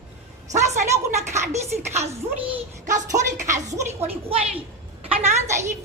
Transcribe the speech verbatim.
Sasa leo kuna kadisi kazuri, ka story kazuri kweli kweli. Kanaanza hivi.